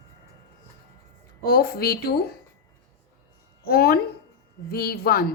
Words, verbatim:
of V two on V one.